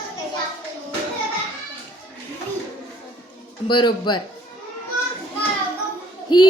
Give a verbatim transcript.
बरोबर. ही